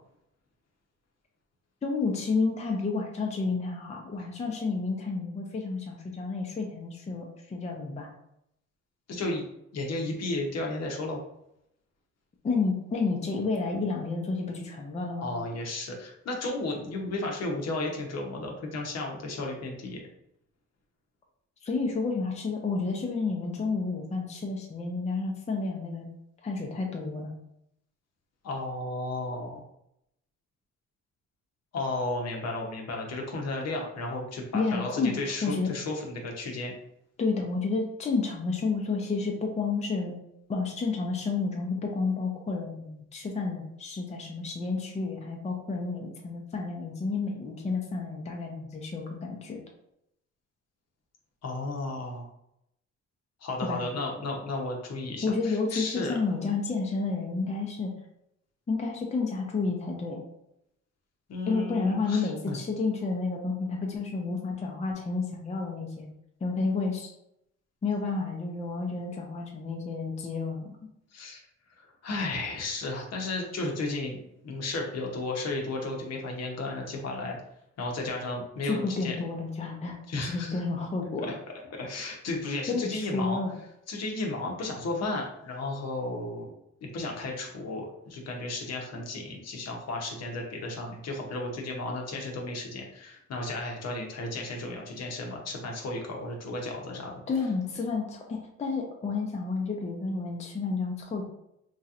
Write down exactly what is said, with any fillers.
中午吃晕碳比晚上吃晕碳好，晚上吃你晕碳，你会非常想睡觉，那你睡前睡睡觉怎么办？这就一眼睛一闭，第二天再说喽。那你那你这未来一两天的作息不就全乱了吗？哦，也是。那中午你又没法睡午觉，也挺折磨的，会让下午的效率变低。所以说为什么要吃的？我觉得是不是你们中午午饭吃的时间再加上分量，那个碳水太多了？哦，哦，我明白了，我明白了，就是控制它的量，然后就把找到自己最 Yeah，我舒觉得最舒服的那个区间。对的。我觉得正常的生物作息是不光是呃正常的生物钟，不光包括了你吃饭是在什么时间区域，还包括了你每一餐的饭量，以及你每一天的饭量，你大概脑子里是有个感觉的，哦，好的好的，对吧？那那那我注意一下。我觉得尤其是是，像你这样健身的人，应该是应该是更加注意才对。因为不然的嗯，话，你每次吃进去的那个东西，它不就是无法转化成你想要的那些，然后它就会是没有办法，就是完全的转化成那些肌肉了嘛。唉，是啊，但是就是最近嗯事儿比较多，事儿一多之后就没法严格按照计划来，然后再加上没就会有体检，变多的，就就会变成后果了，对，不是也是最跟你近一忙，说了。最近一忙不想做饭，然后也不想开厨，就感觉时间很紧，就想花时间在别的上面。就好比说我最近忙的健身都没时间，那我想，哎，抓紧还是健身重要，去健身吧，吃饭凑一口或者煮个饺子啥的。对啊，你吃饭凑，哎，但是我很想问，就比如说你们吃饭这样凑，